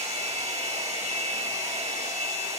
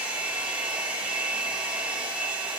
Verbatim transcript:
(no speech)